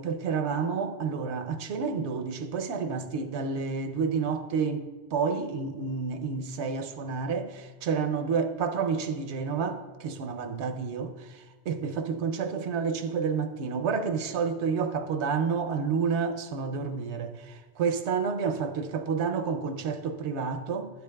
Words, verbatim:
perché eravamo allora a cena in dodici, poi siamo rimasti dalle due di notte in poi in, in, in sei a suonare. C'erano due, quattro amici di Genova che suonavano da Dio e abbiamo fatto il concerto fino alle cinque del mattino. Guarda che di solito io a Capodanno all'una sono a dormire. Quest'anno abbiamo fatto il Capodanno con concerto privato